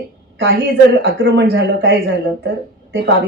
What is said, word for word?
काही जर आक्रमण झालं, काय झालं तर ते पावि